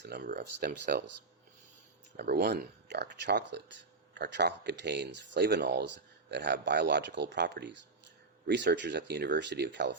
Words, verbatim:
the number of stem cells. Number one, dark chocolate. Dark chocolate contains flavonols that have biological properties. Researchers at the University of California